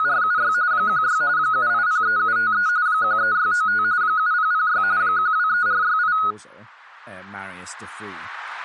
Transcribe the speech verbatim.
well, because um, yeah. the songs were actually arranged for this movie by the composer, uh, Marius de Vrij.